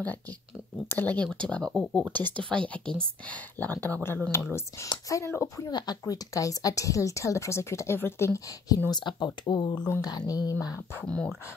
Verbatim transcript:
ngicela ke ukuthi baba u testify against labantu ababulala uNgcolosi. Finally uPhunyuka agreed guys at he'll tell the prosecutor everything he knows about uLungani Maphumulo.